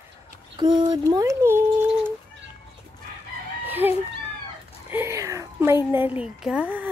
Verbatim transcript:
Good morning! May naligaw.